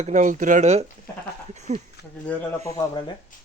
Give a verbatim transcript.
నవ్వుతున్నాడు